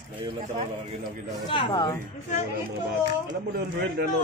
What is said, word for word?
Ngayon lang talaga nakaginaw-ginawa sa buhay. Alam mo doon, Joel, ano,